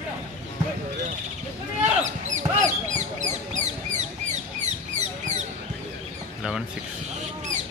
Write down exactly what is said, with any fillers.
eleven six.